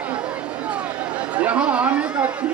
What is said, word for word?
यहाँ आने का